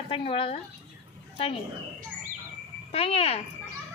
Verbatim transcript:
ತಂಗಿ ಒಳಗೆ ತಂಗಿ ತಂಗಿ